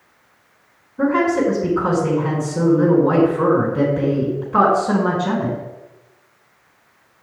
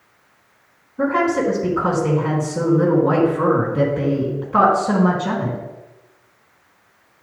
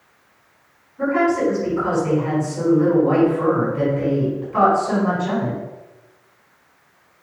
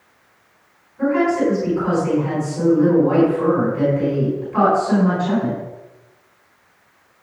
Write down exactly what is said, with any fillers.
Perhaps it was because they had so little white fur that they thought so much of it.